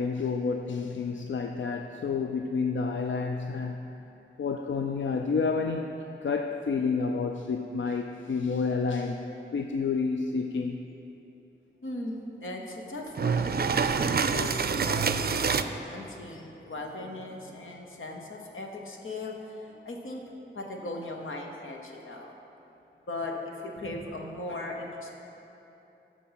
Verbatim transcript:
into overthink things like that. So between the highlights and popcorn, yeah, do you have any gut feeling about which might be more aligned with your seeking? That's a tough one. Flexibility, wilderness, and sense of epic scale, I think Patagonia might edge it out. But if you crave a more intros-